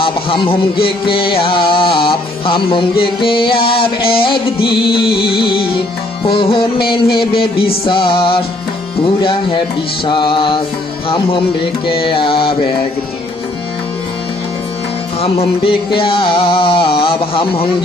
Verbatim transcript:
हम होंगे के आप हम होंगे के आप একদিন ओ मैंने बेविश्वास पूरा है विश्वास हम होंगे के आप একদিন हम होंगे के आप हम होंगे